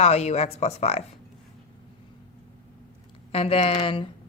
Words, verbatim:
value x plus five. And then